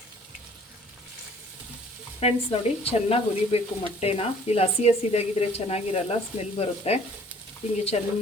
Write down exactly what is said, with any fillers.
Friends ನೋಡಿ, ಚೆನ್ನಾಗಿ ಹುರಿಬೇಕು ಮೊಟ್ಟೆನ. ಇಲ್ಲಿ ಹಸಿ ಹಸಿದಾಗಿದ್ದರೆ ಚೆನ್ನಾಗಿರಲ್ಲ, ಸ್ಮೆಲ್ ಬರುತ್ತೆ. ಹಿಂಗೆ ಚೆನ್ನಾಗಿ